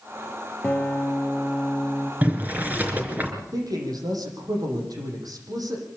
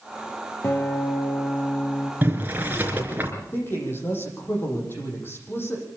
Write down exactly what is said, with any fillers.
Thinking is thus equivalent to an explicit